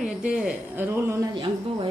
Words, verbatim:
でローのなりang bawa